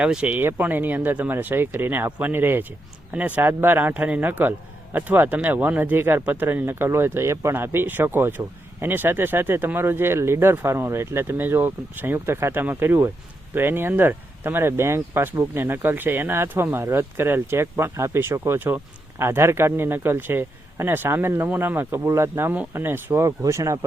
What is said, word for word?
આવશે એ પણ એની અંદર તમારે સહી કરીને આપવાની રહે છે. અને સાત બાર આઠાની નકલ અથવા તમે વન અધિકાર પત્રની નકલ હોય તો એ પણ આપી શકો છો. એની સાથે સાથે તમારું જે લીડર ફાર્મર હોય એટલે તમે જો સંયુક્ત ખાતામાં કર્યું હોય તો એની અંદર તમારે બેંક પાસબુકની નકલ છે એના હાથમાં રદ કરેલ ચેક પણ આપી શકો છો. આધાર કાર્ડની નકલ છે અને સામેલ નમૂનામાં કબૂલાતનામું અને સ્વ ઘોષણા